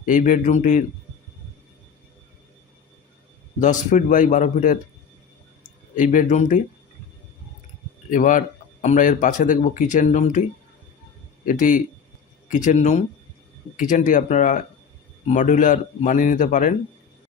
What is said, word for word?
এই বেডরুমটির দশ feet by বারো ফিটের এই বেডরুমটি। এবার আমরা এর পাশে দেখব কিচেন রুমটি। এটি কিচেন রুম। কিচেনটি আপনারা মডিউলার বানিয়ে নিতে পারেন।